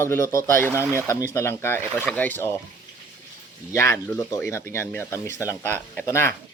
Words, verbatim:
Magluluto tayo ng minatamis na langka. Ito siya guys, oh. Yan, lulutuin natin yan, minatamis na langka. Ito na.